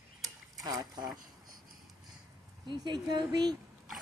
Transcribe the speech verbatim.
Tosh. You say Toby?